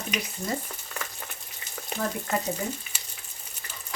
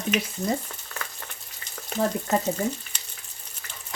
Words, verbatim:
yapabilirsiniz. Buna dikkat edin.